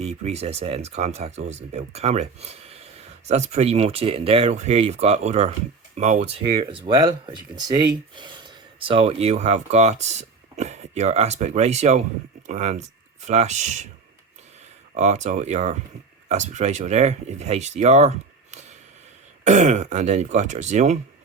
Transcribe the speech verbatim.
the preset settings, contact us, and about camera. So that's pretty much it in there. Here you've got other modes here as well, as you can see. So you have got your aspect ratio and flash, auto, your aspect ratio there. You have H D R, and then you've got your zoom.